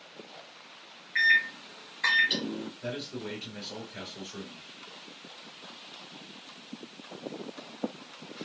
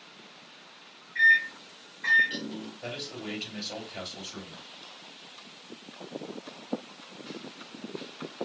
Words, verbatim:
That is the wage of his Oldcastle servant.